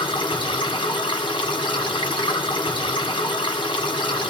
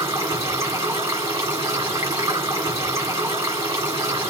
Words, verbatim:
(no speech)